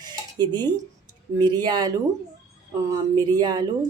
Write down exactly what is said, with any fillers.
ఇది మిరియాలు మిరియాలు